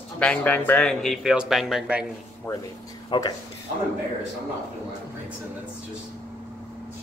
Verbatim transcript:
Bang, bang, bang. He feels bang, bang, bang worthy. Okay. I'm embarrassed. I'm not putting my brakes in. That's just...